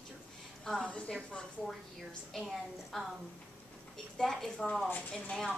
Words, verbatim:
Uh, was there for four years, and um, it, that evolved, and now